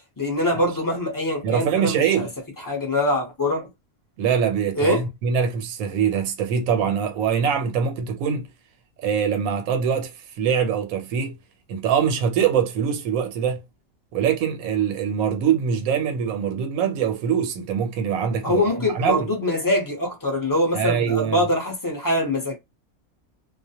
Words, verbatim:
لان انا برضو مهما ايا يا كان رفاهية انا مش مش عيب. هستفيد حاجه ان انا العب كوره. لا لا بيتهيألي ايه. مين قالك مش هتستفيد؟ هتستفيد طبعا، واي نعم انت ممكن تكون آه لما هتقضي وقت في لعب او ترفيه، انت اه مش هتقبض فلوس في الوقت ده، ولكن ال- المردود مش دايما بيبقى مردود مادي او فلوس، انت ممكن يبقى عندك هو مردود ممكن معنوي. مردود مزاجي اكتر، اللي هو مثلا ايوه. بقدر احسن الحاله المزاجيه